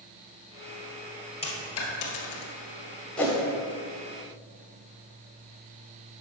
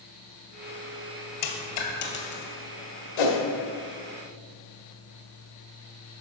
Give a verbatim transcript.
(no speech)